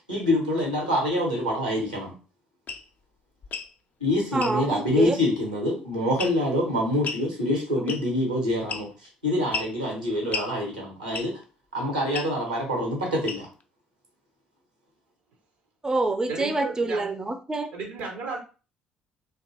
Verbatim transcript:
ഈ ഗ്രൂപ്പിലുള്ള എല്ലാവർക്കും അറിയാവുന്ന ഒരു പടമായിരിക്കണം. ഈ സിനിമയിൽ അഭിനയിച്ചിരിക്കുന്നത് മോഹൻലാലോ മമ്മൂട്ടിയോ സുരേഷ് ഗോപിയോ ദിലീപോ ജയറാമോ ഇതിൽ ആരെങ്കിലും അഞ്ചു പേരിൽ ഒരാളായിരിക്കണം. അതായത് നമുക്കറിയാത്ത നടന്മാരെ പടമൊന്നും പറ്റത്തില്ല. ഓ വിജയ് പറ്റൂല.